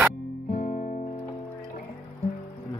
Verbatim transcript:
(no speech)